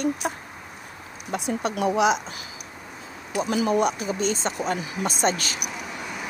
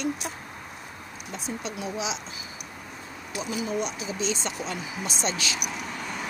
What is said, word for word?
Inta. Basin pag mawa. Wa man mawa kagabi sa kuan massage.